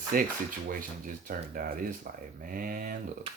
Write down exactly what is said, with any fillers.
sex situation just turned out. It's like, man, look.